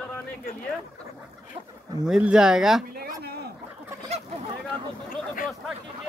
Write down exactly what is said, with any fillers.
कराने के लिए मिल जाएगा, मिलेगा ना, मिलेगा तो दोस्तों को व्यवस्था कीजिए।